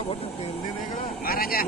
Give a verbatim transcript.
महाराजा